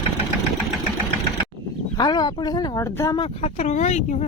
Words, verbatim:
હાલો આપણે છે ને અડધામાં ખાતર વહી ગયું